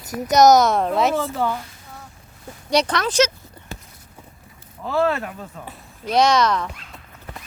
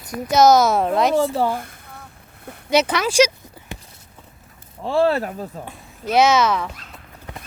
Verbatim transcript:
진짜 라이스. 내 강슛. 어, 잘 봤어. 예.